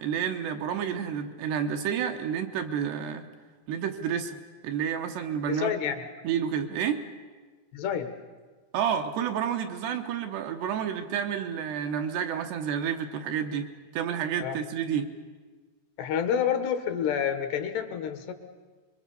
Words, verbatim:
اللي هي البرامج الهندسيه اللي انت ب... اللي انت بتدرسها، اللي هي مثلا برنامج يعني حلو كده ايه ديزاين. اه كل برامج الديزاين، كل البرامج اللي بتعمل نمذجه مثلا زي الريفت والحاجات دي، بتعمل حاجات ثري دي. احنا عندنا برضو في الميكانيكا كنا بنستخدم